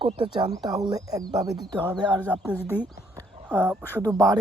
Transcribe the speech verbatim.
করতে চান তাহলে একভাবে দিতে হবে, আর আপনি যদি শুধু বাড়ি